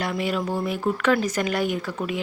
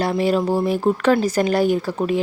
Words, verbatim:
எல்லாமே ரொம்பவுமே குட் கண்டிஷனில் இருக்கக்கூடிய